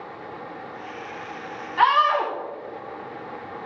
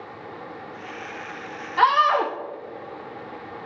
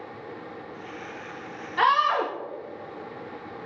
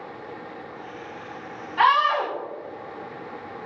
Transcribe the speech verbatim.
(no speech)